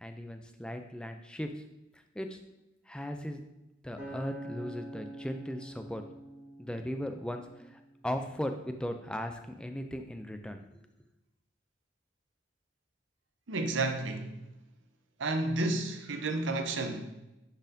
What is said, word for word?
and even slight land shifts, it's as if the earth loses the gentle support the river once offered without asking anything in return. Exactly. And this hidden connection